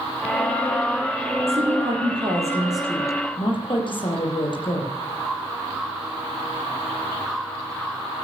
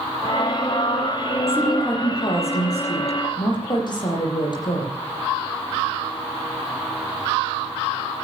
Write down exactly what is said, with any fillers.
See the parking cars in the street, not quite decided where to go.